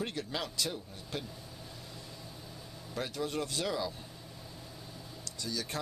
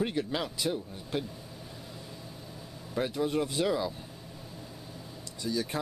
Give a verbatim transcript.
Pretty good mount too, but it throws it off zero. So you kind